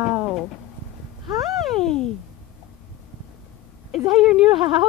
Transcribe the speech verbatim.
Wow. Hi. Is that your new house?